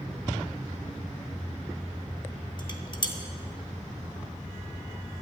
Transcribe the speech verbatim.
(no speech)